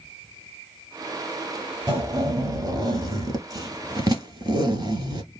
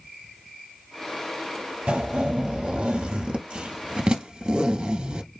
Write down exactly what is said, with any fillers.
(no speech)